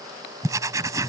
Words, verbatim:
(no speech)